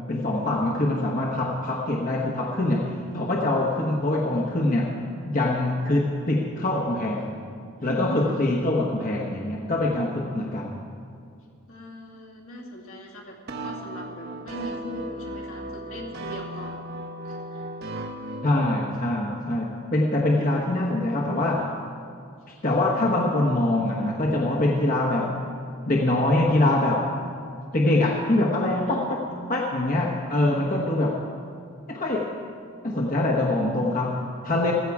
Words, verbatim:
เป็นสองฝั่งก็คือมันสามารถพับพับเก็บได้คือพับขึ้นเนี่ยเขาก็จะเอาขึ้นโต๊ะตรงขึ้นเนี่ยยันคือติดเข้ากับกำแพงแล้วก็ฝึกตีโต้กับกำแพงอย่างเงี้ยก็เป็นการฝึกเหมือนกันเออน่าสนใจนะคะแบบก็สำหรับแบบไม่มีคู่ใช่ไหมคะฝึกเล่นคนเดียวก่อนใช่ใช่ใช่เป็นแต่เป็นกีฬาที่น่าสนใจครับแต่ว่าแต่ว่าถ้าบางคนมองอ่ะนะก็จะมองว่าเป็นกีฬาแบบเด็กน้อยกีฬาแบบเด็กๆอ่ะที่แบบอะไรป๊อกแป๊กแป๊กอย่างเงี้ยเออมันก็ดูแบบไม่ค่อยน่าสนใจอะไรแต่บอกตรงครับถ้าเล่น